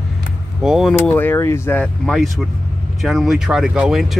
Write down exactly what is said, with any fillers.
all in the little areas that mice would generally try to go into.